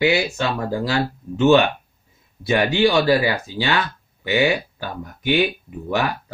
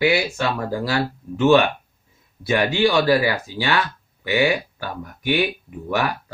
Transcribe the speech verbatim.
P sama dengan dua. Jadi order reaksinya P tambah Q dua